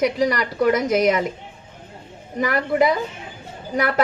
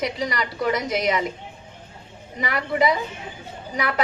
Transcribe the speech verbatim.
చెట్లు నాటుకోవడం చేయాలి. నాకు కూడా నా